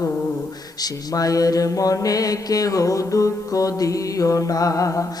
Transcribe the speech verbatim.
সে মায়ের মনে কেহ দুঃখ দিও না।